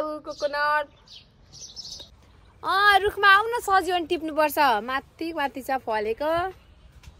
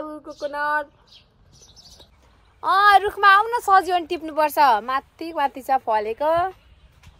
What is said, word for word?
coconut अँ रुखमा आउन सजिलो टिप्नु पर्छ माथि माथि छ फलेको